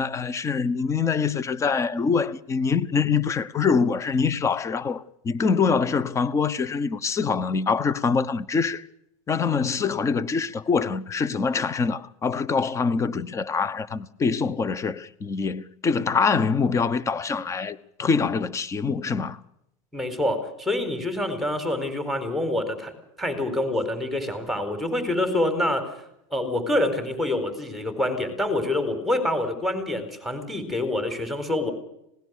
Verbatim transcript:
呃，是您的意思是在如果您您您您不是不是如果是您是老师，然后你更重要的是传播学生一种思考能力，而不是传播他们知识，让他们思考这个知识的过程是怎么产生的，而不是告诉他们一个准确的答案，让他们背诵或者是以这个答案为目标为导向来推导这个题目，是吗？没错，所以你就像你刚刚说的那句话，你问我的态态度跟我的那个想法，我就会觉得说，那呃，我个人肯定会有我自己的一个观点，但我觉得我不会把我的观点传递给我的学生，说我